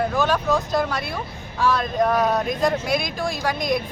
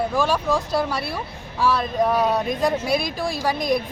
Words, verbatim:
role of roster మరియు reserve merit ఇవన్నీ